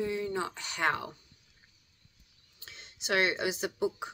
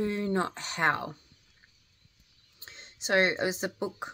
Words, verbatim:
Not How. So it was the book